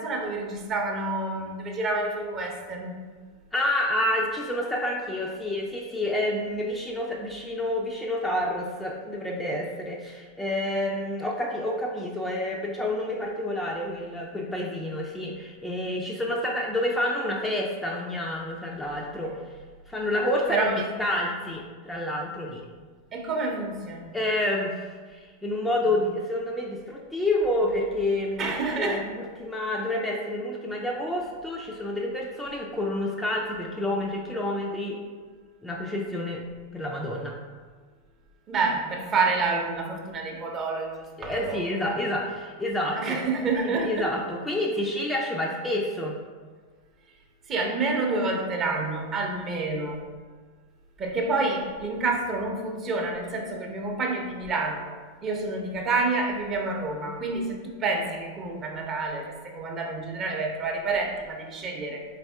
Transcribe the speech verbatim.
dove registravano, dove giravano i film western. Ah, ah, ci sono stata anch'io, sì, sì, sì, è vicino, vicino, vicino Tarros dovrebbe essere. Ehm, ho, capi- ho capito, eh, c'ha un nome particolare quel, quel paesino, sì. E ci sono stata, dove fanno una festa ogni anno, tra l'altro. Fanno la corsa Però ai scalzi, tra l'altro lì. E come funziona? Eh, in un modo secondo me distruttivo, perché l'ultima, dovrebbe essere l'ultima di agosto, ci sono delle persone che corrono scalzi per chilometri e chilometri, una processione per la Madonna. Beh, per fare la, la fortuna dei podologi. Eh sì, esatto, esatto, esatto, esatto. Quindi in Sicilia ci vai spesso? Sì, almeno due volte l'anno, almeno. Perché poi l'incastro non funziona, nel senso che il mio compagno è di Milano. Io sono di Catania e viviamo a Roma, quindi se tu pensi che comunque a Natale, feste comandate in generale, vai a trovare i parenti, ma devi scegliere